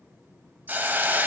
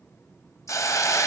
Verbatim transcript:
(no speech)